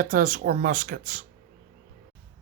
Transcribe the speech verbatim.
or muskets.